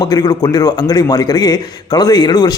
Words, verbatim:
ಸಾಮಗ್ರಿಗಳು ಕೊಂಡಿರುವ ಅಂಗಡಿ ಮಾಲೀಕರಿಗೆ ಕಳೆದ ಎರಡು ವರ್ಷ